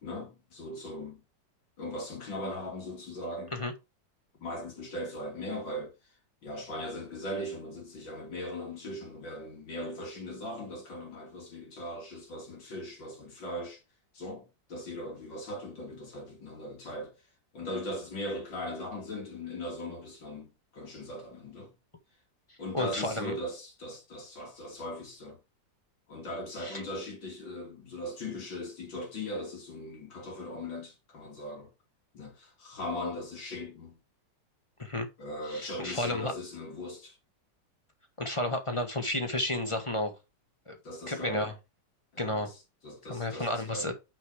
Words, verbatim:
ne? So zum irgendwas zum Knabbern haben sozusagen. Mhm. Meistens bestellst du halt mehr, weil ja, Spanier sind gesellig und man sitzt sich ja mit mehreren am Tisch und werden mehrere verschiedene Sachen. Das kann dann halt was Vegetarisches, was mit Fisch, was mit Fleisch, so, dass jeder irgendwie was hat und dann wird das halt miteinander geteilt. Und dadurch, dass es mehrere kleine Sachen sind, in, in der Summe bist du dann ganz schön satt am Ende. Und Und das vor ist so allem, das, das, das, das, das Häufigste. Und da gibt es halt unterschiedlich, äh, so das Typische ist die Tortilla, das ist so ein Kartoffelomelett, kann man sagen. Ne? Jamón, das ist Schinken. mhm. Äh, und vor Chorizo, allem das hat, ist eine Wurst. und vor allem hat man dann von vielen verschiedenen Sachen auch, äh, Das ist das kennt man Geile. ja, Ja, genau, das, das, kann man das, ja das von ist allem was, geil.